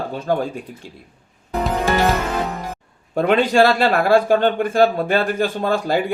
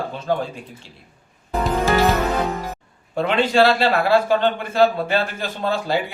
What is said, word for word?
घोषणाबाजी देखील केली. परभणी शहरातल्या नागराज कॉर्नर परिसरात मध्यरात्रीच्या सुमारास लाईट